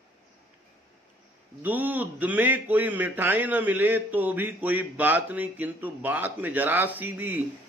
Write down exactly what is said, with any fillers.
दूध में कोई मिठाई न मिले तो भी कोई बात नहीं, किंतु बात में जरा सी भी